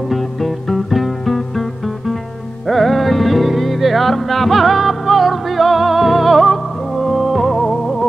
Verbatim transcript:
y dejarme amar por Dios.